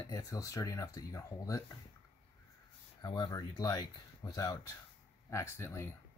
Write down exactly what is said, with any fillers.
It feels sturdy enough that you can hold it however you'd like without accidentally